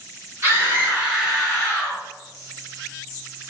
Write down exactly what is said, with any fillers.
(no speech)